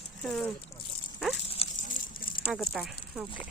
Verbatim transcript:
ಹಾಂ ಆಗುತ್ತಾ? ಓಕೆ.